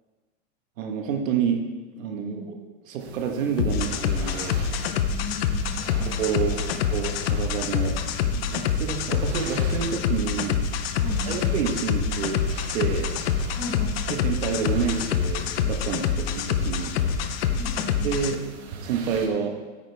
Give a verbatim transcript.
あの本当にあのそこから全部ダメージするので、心、体の、私が学生の時に大学院進学して、で先輩がよねん生だったんですけど、その時にで先輩が